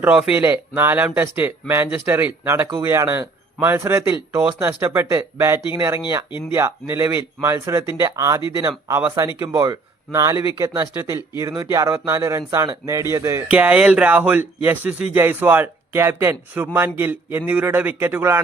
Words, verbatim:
ട്രോഫിയിലെ നാലാം ടെസ്റ്റ് മാഞ്ചസ്റ്ററിൽ നടക്കുകയാണ്. മത്സരത്തിൽ ടോസ് നഷ്ടപ്പെട്ട് ബാറ്റിംഗിനിറങ്ങിയ ഇന്ത്യ നിലവിൽ മത്സരത്തിന്റെ ആദ്യ ദിനം അവസാനിക്കുമ്പോൾ നാല് വിക്കറ്റ് നഷ്ടത്തിൽ ഇരുന്നൂറ്റി അറുപത്തിനാല് റൺസാണ് നേടിയത്. K L Rahul, Yashasvi Jaiswal, captain Shubman Gill എന്നിവരുടെ വിക്കറ്റുകളാണ്